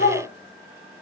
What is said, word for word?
(no speech)